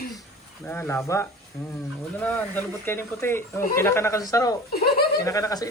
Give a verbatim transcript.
Na, laba. Hmm, una na, salubot kayo ng puti. Oh, pinaka na ka sa saro. Pinaka na ka sa